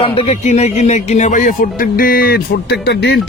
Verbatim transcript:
থেকে কিনে কিনে কিনে ভাই প্রত্যেক দিন প্রত্যেকটা দিন